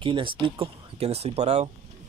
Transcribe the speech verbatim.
Aquí les explico aquí donde estoy parado.